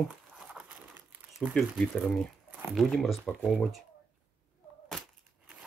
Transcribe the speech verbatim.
супер глиттерами. Будем распаковывать